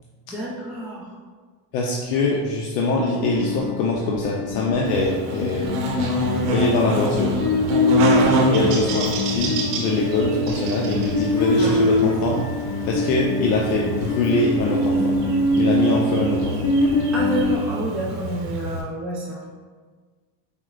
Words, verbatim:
Parce que justement l'hi et l'histoire commence comme ça. Sa mère est est elle est dans la voiture et elle reçoit un coup de fil de l'école pensionnat et il lui dit: «Venez chercher votre enfant parce qu'il a fait brûler un autre enfant. Il a mis en feu un autre enfant». Ah d'accord, ah oui d'accord, mais heu, ouais c'est un peu